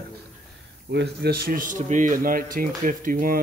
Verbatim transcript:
with this used to be a nineteen fifty-one